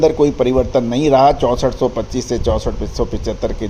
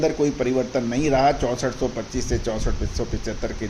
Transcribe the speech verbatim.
अंदर कोई परिवर्तन नहीं रहा, चौंसठ सौ पच्चीस से चौंसठ सौ पचहत्तर के